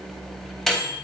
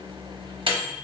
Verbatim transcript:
(no speech)